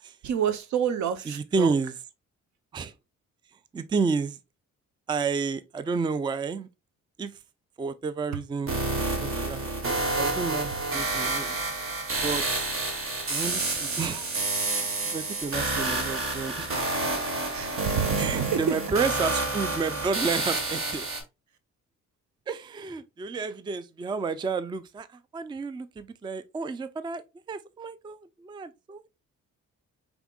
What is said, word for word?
He was so love See, the thing struck. is, the thing is, I I don't know why. If for whatever reason stuff like that happens, I wouldn't mind dating again. But honestly speaking, if I take a last name as well, then then my parents are screwed. My bloodline has ended. The only evidence will be how my child looks. Ah, ah, why do you look a bit like? Oh, is your father? Yes. Oh my God, man. So